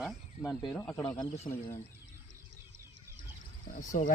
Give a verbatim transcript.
దాని పేరు అక్కడ కనిపిస్తుంది చూడండి. సో